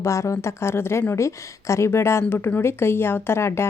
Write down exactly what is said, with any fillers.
ಬಾರೋ ಅಂತ ಕರೆದ್ರೆ ನೋಡಿ ಕರಿಬೇಡ ಅಂದ್ಬಿಟ್ಟು ನೋಡಿ ಕೈ ಯಾವ ಥರ ಅಡ್ಡ